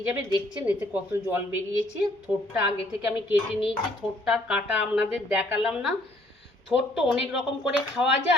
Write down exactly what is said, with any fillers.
যাবে দেখছেন এতে কত জল বেরিয়েছে। থোরটা আগে থেকে আমি কেটে নিয়েছি, থোরটার কাটা আপনাদের দেখালাম না। থোর তো অনেক রকম করে খাওয়া যায়।